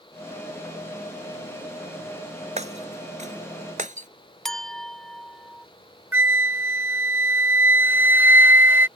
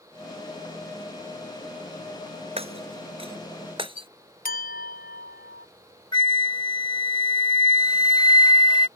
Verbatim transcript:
(no speech)